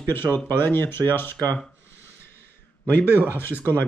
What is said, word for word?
Pierwsze odpalenie, przejażdżka. No i była, wszystko na